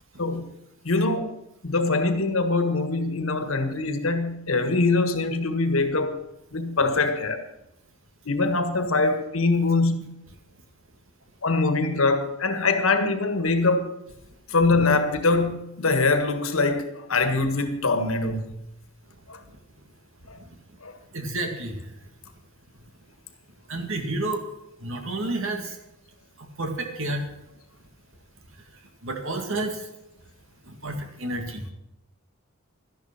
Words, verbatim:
So, you know, the funny thing about movies in our country is that every hero seems to be wake up with perfect hair. Even after five teen goons on moving truck, and I can't even wake up from the nap without the hair looks like argued with tornado. Exactly. And the hero not only has a perfect hair, but also has a perfect energy.